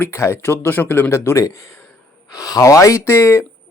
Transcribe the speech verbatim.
অপেক্ষায় চোদ্দোশো কিলোমিটার দূরে হাওয়াইতে